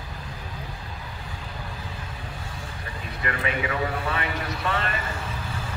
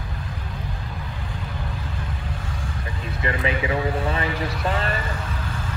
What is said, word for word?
He's going to make it over the line just fine.